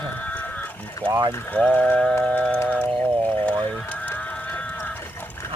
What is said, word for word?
ควายควาย